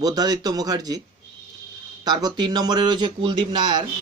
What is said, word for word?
বোদ্ধাদিত্য মুখার্জি। তারপর তিন নম্বরে রয়েছে কুলদীপ নায়ার।